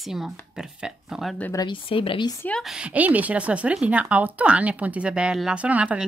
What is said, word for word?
Perfetto, guarda, bravissima, sei bravissima. E invece la sua sorellina ha otto anni, appunto Isabella, sono nata nel